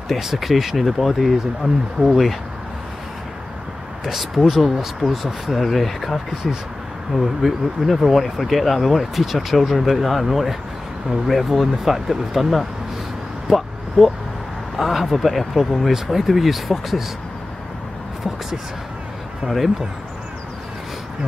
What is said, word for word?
desecration of the bodies and unholy disposal, I suppose, of their uh, carcasses. You know, we, we, we never want to forget that. We want to teach our children about that, and we want to, you know, revel in the fact that we've done that. But what I have a bit of a problem with is, why do we use foxes? Foxes for our emblem?